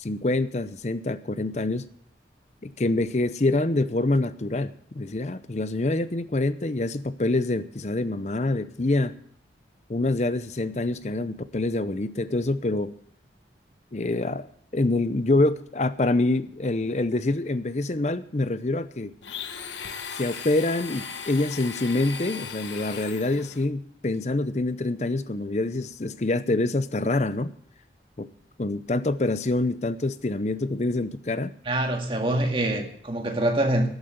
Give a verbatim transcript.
cincuenta, sesenta, cuarenta años, eh, que envejecieran de forma natural. Decir, ah, pues la señora ya tiene cuarenta y hace papeles de quizá de mamá, de tía, unas ya de sesenta años que hagan papeles de abuelita y todo eso, pero eh, a- en el, yo veo, que, ah, para mí, el, el decir envejecen mal, me refiero a que se operan y ellas en su mente, o sea, en la realidad ellas siguen pensando que tienen treinta años cuando ya dices, es que ya te ves hasta rara, ¿no? O- con tanta operación y tanto estiramiento que tienes en tu cara. Claro, o sea, vos eh, como que tratas de